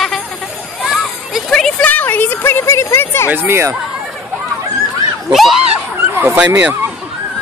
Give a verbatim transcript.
It's Pretty Flower. He's a pretty, pretty princess. Where's Mia? Go, fi go find Mia.